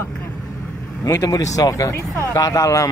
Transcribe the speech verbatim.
Muita muriçoca. Muita muriçoca. Por causa da lama.